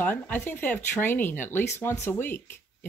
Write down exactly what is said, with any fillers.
I think they have training at least once a week.